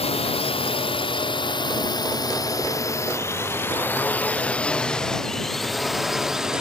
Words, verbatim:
(no speech)